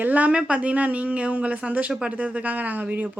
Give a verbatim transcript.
எல்லாமே பார்த்தீங்கன்னா நீங்கள் உங்களை சந்தோஷப்படுத்துறதுக்காக நாங்கள் வீடியோ